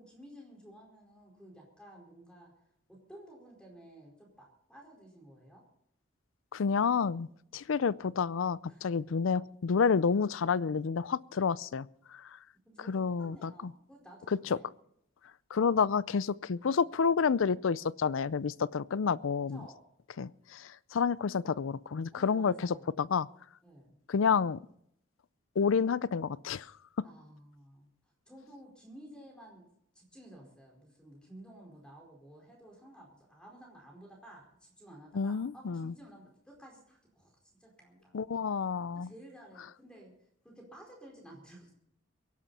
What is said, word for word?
김 기자님 좋아하면은 그 약간 뭔가 어떤 부분 때문에 좀 빠, 빠져드신 거예요? 그냥 티비를 보다가 갑자기 눈에 노래를 너무 잘하길래 눈에 확 들어왔어요. 좀 그러다가 힙하네요. 그 나도 그쵸. 그- 그래. 그러다가 계속 그 후속 프로그램들이 또 있었잖아요. 그 미스터 트롯 끝나고 뭐 그쵸? 이렇게 사랑의 콜센터도 그렇고 그래서 맞아, 그런 걸 계속 맞아. 보다가 네. 그냥 올인하게 된 것 같아요. 아, 저도 김희재만 집중해서 봤어요. 무슨 뭐 김동원 뭐 나오고 뭐 해도 상관없어. 아무 상관 안 보다가 집중 안 하다가 음, 아 음. 김희재만 나오면 끝까지 다 듣고 어, 진짜 잘한다. 진짜 우와. 제일 잘해. 근데 그렇게 빠져들진 않더라고요.